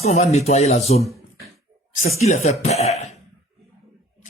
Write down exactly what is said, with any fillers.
On va nettoyer la zone. C'est ce qui les fait peur.